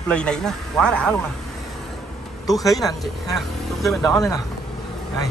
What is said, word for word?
Play này nó quá đã luôn nè, túi khí nè anh chị ha, túi khí bên đó đây nè.